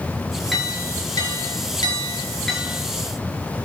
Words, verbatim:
(no speech)